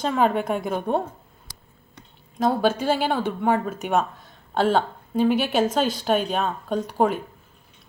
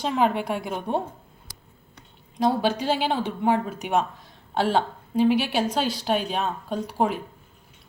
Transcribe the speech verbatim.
ಮಾಡಬೇಕಾಗಿರೋದು ನಾವು ಬರ್ತಿದ್ದಂಗೆ ನಾವು ದುಡ್ಡು ಮಾಡಿಬಿಡ್ತೀವ ಅಲ್ಲ. ನಿಮಗೆ ಕೆಲಸ ಇಷ್ಟ ಇದೆಯಾ, ಕಲ್ತ್ಕೊಳ್ಳಿ.